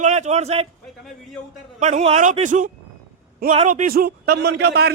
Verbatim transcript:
ચૌહાણ સાહેબ પણ હું આરોપી છું હું આરોપી છું તમે મને કહો બહાર